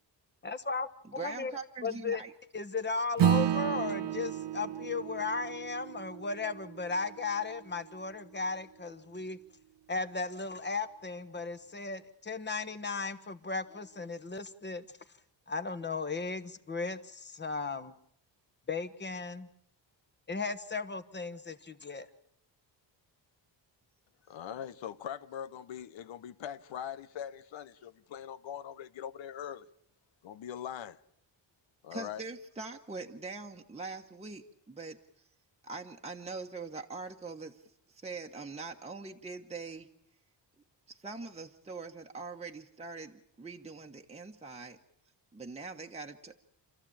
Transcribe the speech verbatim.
That's why I'm Graham wondering, Crackers was it, Unite. is it all over or just up here where I am or whatever? But I got it. My daughter got it because we had that little app thing, but it said ten ninety-nine for breakfast and it listed, I don't know, eggs, grits, um, bacon. It had several things that you get. All right, so Cracker Barrel gonna be it's gonna be packed Friday, Saturday, Sunday. So if you plan on going over there, get over there early. Gonna be a line. All Because right. their stock went down last week, but I I know there was an article that said um not only did they some of the stores had already started redoing the inside, but now they got to